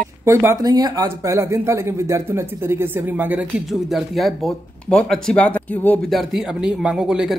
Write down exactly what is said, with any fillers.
कोई बात नहीं है, आज पहला दिन था लेकिन विद्यार्थियों ने अच्छी तरीके से अपनी मांगे रखी। जो विद्यार्थी आए बहुत बहुत अच्छी बात है कि वो विद्यार्थी अपनी मांगों को लेकर